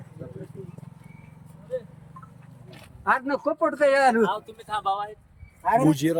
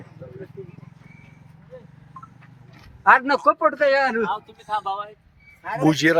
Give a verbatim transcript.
आज न कपट काय आलो तुम्ही थांबावा.